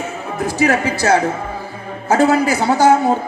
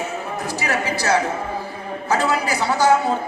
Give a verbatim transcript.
దృష్టి రప్పించాడు. అటువంటి సమతామూర్తి